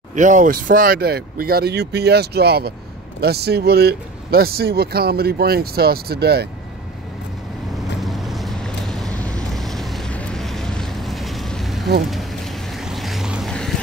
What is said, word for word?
Yo, it's Friday. We got a U P S driver. Let's see what it. Let's see what comedy brings to us today. Hmm.